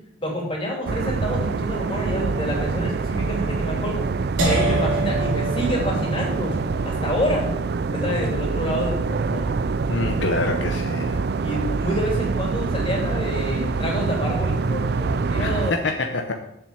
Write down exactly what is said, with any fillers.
Lo acompañamos tres centavos de un amor de la canción específicamente que me acuerdo. Que a mí me fascina y me sigue fascinando hasta ahora. Está del otro lado del mm, claro que sí. Y muy de vez en cuando salía la de Tragos de Mármol.